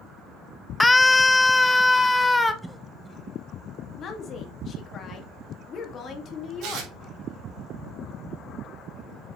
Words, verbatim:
Ah! Mumsy, she cried, we're going to New York.